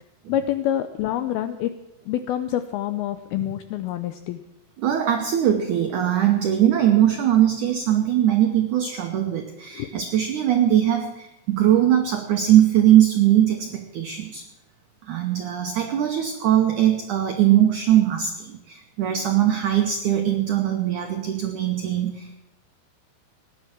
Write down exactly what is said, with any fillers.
but in the long run, it becomes a form of emotional honesty. Well, absolutely. Uh, and uh, you know, emotional honesty is something many people struggle with, especially when they have grown up suppressing feelings to meet expectations. And uh, psychologists call it uh, emotional masking, where someone hides their internal reality to maintain